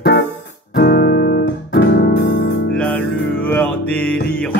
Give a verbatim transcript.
La lueur délirante